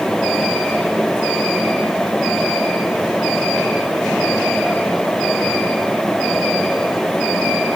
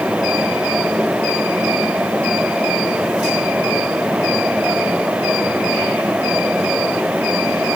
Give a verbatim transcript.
(no speech)